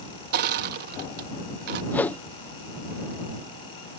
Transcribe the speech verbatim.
(no speech)